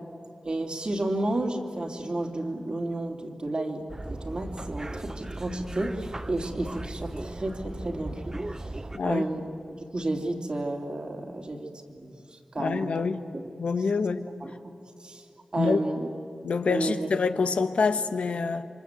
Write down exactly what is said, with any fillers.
Et si j'en mange, enfin si je mange de l'oignon, de, de l'ail, des tomates, c'est en très petite quantité et il faut qu'ils soient très très très bien cuits. Ah oui. Euh, du coup j'évite, euh, j'évite quand même. Ouais, bah oui, vaut mieux, ouais. Euh, L'aubergine, c'est vrai qu'on s'en passe, mais... Euh...